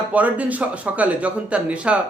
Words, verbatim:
পরের দিন সকালে যখন তার নেশা